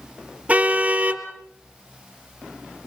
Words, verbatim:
(no speech)